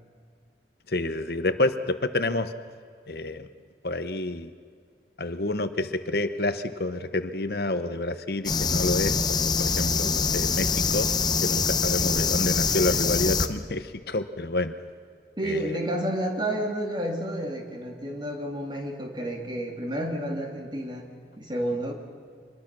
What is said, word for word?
Sí, sí, sí. Después, después tenemos eh, por ahí alguno que se cree clásico de Argentina o de Brasil y que no lo es, como por ejemplo, no sé, México, que nunca sabemos de dónde nació la rivalidad con México, pero bueno. Sí, de eh, casualidad estaba viendo yo eso de, de que no entiendo cómo México cree que primero es rival de Argentina y segundo